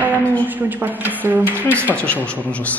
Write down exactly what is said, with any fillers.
Aia nu știu ce parte să... Vrei să faci așa ușor în jos.